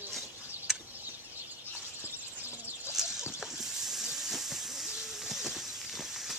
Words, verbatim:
(no speech)